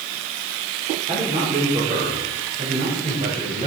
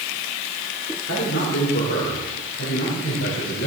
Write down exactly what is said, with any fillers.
I did not leave for her. I did not think I could